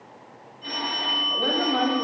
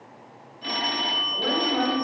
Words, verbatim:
When the money